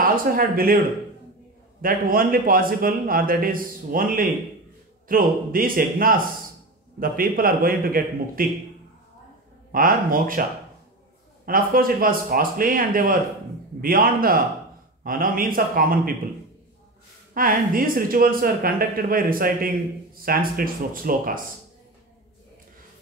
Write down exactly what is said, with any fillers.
also had believed that only possible, or that is only through these yajnas, the people are going to get mukti or moksha. And of course it was costly and they were beyond the you know, means of common people. And these rituals are conducted by reciting Sanskrit slokas.